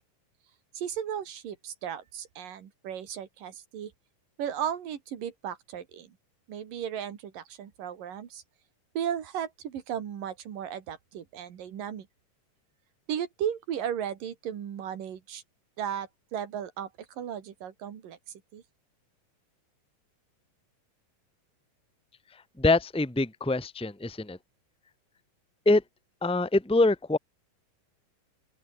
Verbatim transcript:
Seasonal shifts, droughts, and phrase scarcity will all need to be factored in. Maybe reintroduction programs will have to become much more adaptive and dynamic. Do you think we are ready to manage that level of ecological complexity? That's a big question, isn't it? It uh, it will require